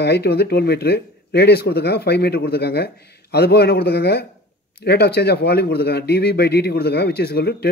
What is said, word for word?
Height வந்து twelve metre, radius கொடுத்துருக்காங்க five metre கொடுத்துருக்காங்க. அதுபோக என்ன கொடுத்துருக்காங்க, rate of change of volume கொடுத்துருக்காங்க, டிவி பை டிடி கொடுத்துருக்காங்க, விச் இஸ் ஈக்குவல் டு